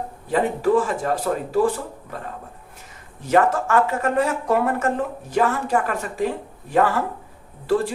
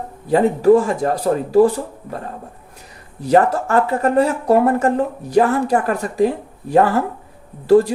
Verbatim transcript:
यानी दो हजार सॉरी दो सौ बराबर। या तो आप क्या कर लो, या कॉमन कर लो, या हम क्या कर सकते हैं, या हम दो